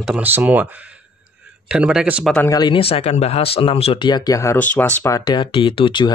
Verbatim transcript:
teman semua. Dan pada kesempatan kali ini saya akan bahas enam zodiak yang harus waspada di tujuh